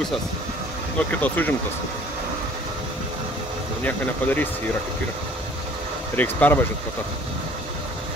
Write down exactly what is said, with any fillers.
Pusės nuo kitos užimtas. Nieko nepadarysi, yra kaip yra. Reiks pervažiuoti po to.